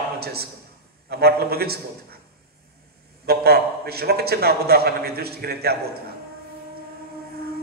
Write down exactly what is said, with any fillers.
చేసుకున్నాం. ఆ మాటలు ముగించబోతున్నాను. గొప్ప విషయం, ఒక చిన్న ఉదాహరణ మీ దృష్టికి నేను తేబోతున్నాను.